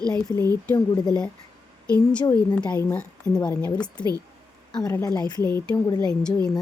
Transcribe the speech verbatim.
ലൈഫിൽ ഏറ്റവും കൂടുതൽ എൻജോയ് ചെയ്യുന്ന ടൈം എന്ന് പറഞ്ഞാൽ ഒരു സ്ത്രീ അവരുടെ ലൈഫിൽ ഏറ്റവും കൂടുതൽ എൻജോയ് ചെയ്യുന്ന